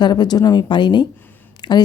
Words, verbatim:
খারাপের জন্য আমি পারি নাই। আর